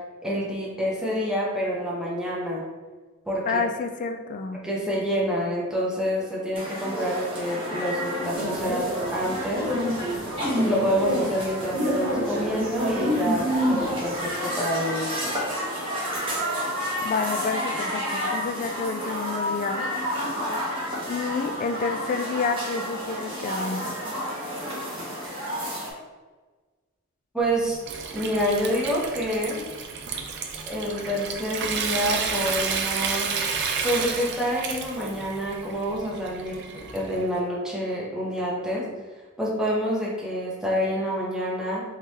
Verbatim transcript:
el di- ese día, pero en la mañana, Ah, porque, sí, es cierto. porque se llenan, entonces se tienen que comprar eh, los- las pulseras antes y lo podemos hacer mientras estemos comiendo y ya pues, perfecto para el... Vale, me parece perfecto. Entonces ya quedó el segundo día. Y el tercer día, ¿qué sugieres que hagamos? Pues mira, yo digo que el tercer día podemos, pues porque estar ahí en la mañana, como vamos a salir en la noche un día antes, pues podemos de que estar ahí en la mañana